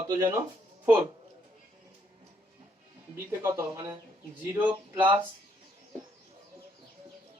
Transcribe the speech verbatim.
কত জানো four b তে কত মানে zero plus